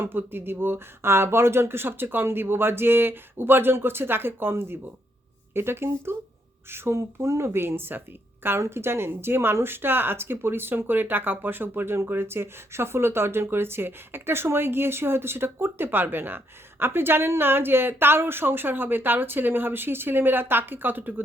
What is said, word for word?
সম্পত্তি দিব, বড়জনকে সবচেয়ে কম দিব, বা যে উপার্জন করছে তাকে কম দিব। এটা কিন্তু সম্পূর্ণ বেইনসাফি। কারণ কি জানেন, যে মানুষটা আজকে পরিশ্রম করে টাকা পয়সা উপার্জন করেছে, সফলতা অর্জন করেছে, একটা সময় গিয়ে সে হয়তো সেটা করতে পারবে না। আপনি জানেন না যে তারও সংসার হবে, তারও ছেলেমেয়ে হবে, সেই ছেলেমেয়েরা তাকে কতটুকু